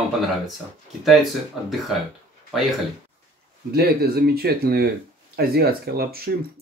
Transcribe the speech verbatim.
Вам понравится. Китайцы отдыхают. Поехали! Для этой замечательной азиатской лапши